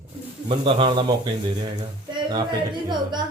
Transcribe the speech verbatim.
ਮੈਨੂੰ ਤਾਂ ਖਾਣ ਦਾ ਮੌਕਾ ਹੀ ਨਹੀਂ ਦੇ ਰਿਹਾ ਹੈਗਾ। ਆਪੇ